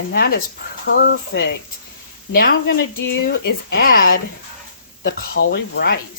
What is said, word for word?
And that is perfect. Now what I'm going to do is add the cauli rice.